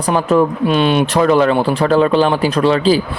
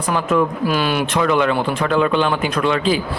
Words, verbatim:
মাত্র ছয় ডলারের মতন। ছয় ডলার করলে আমার তিনশো ডলার কি